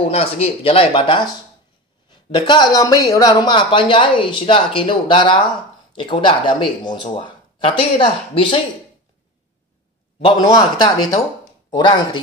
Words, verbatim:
na segi jalai batas dekat ngami orang rumah panjai sida kilo darah ikau dah dah ambil monsuah kati dah bisi bawa noa kita dia tahu orang